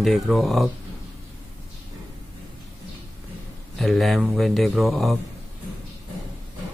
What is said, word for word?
they grow up, a lamb when they grow up,